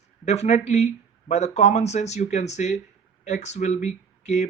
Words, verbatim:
Definitely by the common sense you can say x will be k